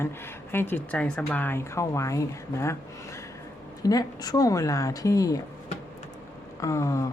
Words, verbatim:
ให้จิตใจสบายเข้าไว้นะทีเนี้ยช่วงเวลาที่เอ่อ